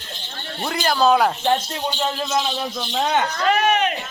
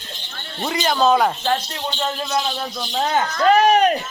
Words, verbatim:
உரிய மோளை தட்டி கொடுத்தாலும் வேணாம் சொன்னேன்.